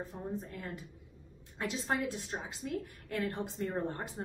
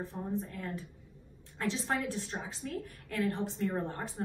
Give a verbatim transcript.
earphones, and I just find it distracts me and it helps me relax.